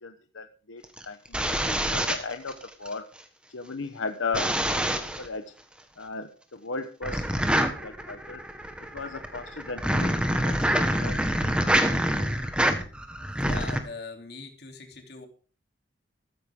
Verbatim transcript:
pictures in the late nineteen nineties. At the end of the war, Germany had the upper edge. Uh, the world's first jet fighter. It was a faster than Yeah, the Me two sixty-two